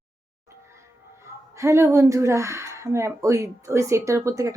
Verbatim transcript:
hello বন্ধুরা, আমি ওই ওই সেটটার উপর থেকে